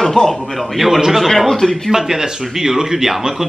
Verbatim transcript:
poco però, io ho giocato molto di più. Infatti adesso il video lo chiudiamo e